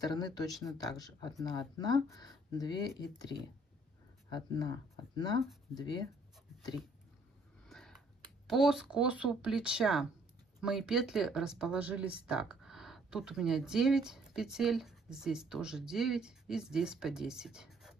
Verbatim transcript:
стороны точно так же. одна, одна, две и три. одна, одна, две и три. По скосу плеча мои петли расположились так. Тут у меня девять петель, здесь тоже девять и здесь по десять.